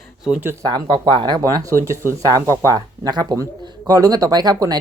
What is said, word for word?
ศูนย์จุดสาม กว่าๆนะครับผมนะ ศูนย์จุดศูนย์สาม กว่าๆนะครับผมก็ลุ้นกันต่อไปครับคนไหน